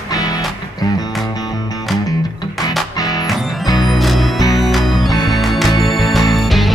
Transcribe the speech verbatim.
(no speech)